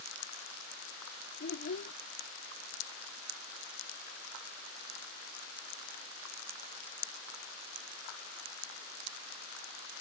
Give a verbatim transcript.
Mm-hmm.